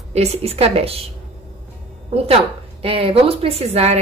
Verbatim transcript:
esse escabeche. Então, é, vamos precisar